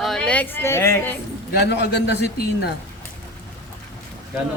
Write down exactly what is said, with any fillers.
Oh, next, next, next. next. Gano'ng kaganda si Tina? Gano'ng